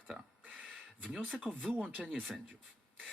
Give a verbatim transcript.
Wniosek o wyłączenie sędziów.